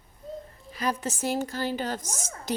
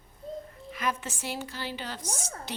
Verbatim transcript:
have the same kind of state.